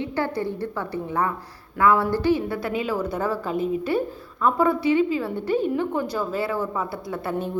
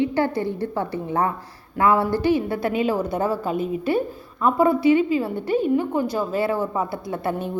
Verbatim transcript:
நீட்டாக தெரியுது பார்த்தீங்களா. நான் வந்துட்டு இந்த தண்ணியில் ஒரு தடவை கழுவிட்டு அப்புறம் திருப்பி வந்துட்டு இன்னும் கொஞ்சம் வேறு ஒரு பாத்திரத்தில் தண்ணி